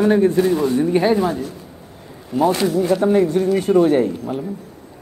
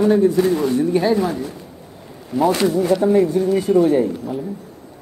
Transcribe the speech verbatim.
की दूसरी जिंदगी है माझी, मौत से जिंदगी खत्म नहीं, दूसरी जिंदगी शुरू हो जाएगी, मालूम है।